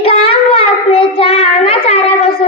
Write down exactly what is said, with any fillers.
घाम वाचण्याच्या अनाचारापासून